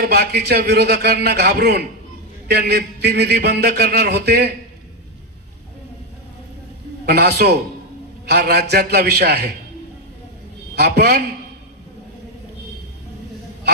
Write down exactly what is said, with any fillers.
बाकीच्या विरोधकांना घाबरून त्या ती निधी बंद करणार होते, पण असो, हा राज्यातला विषय आहे. आपण